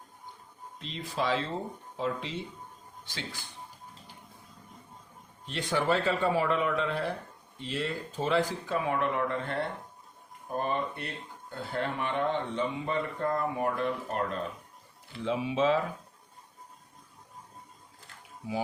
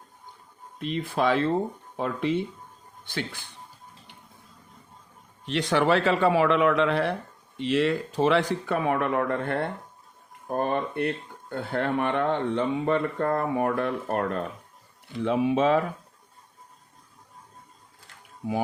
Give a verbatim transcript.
T five और T six. ये cervical का मॉडल ऑर्डर है, ये थोरैसिक का मॉडल ऑर्डर है और एक है हमारा लंबर का मॉडल ऑर्डर। लंबर